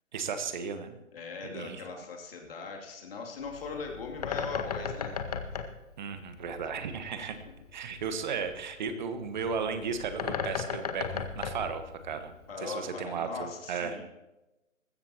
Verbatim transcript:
E sacia, né? É, É dá bem. aquela saciedade. Senão, se não for o legume, vai ao arroz, né? Uhum, verdade. Eu sou, é, eu- o meu, além disso, cara, eu peço, eu pego muito na farofa, cara. Não sei se você Farofa, tem um né? hábito. Nossa, sim. É.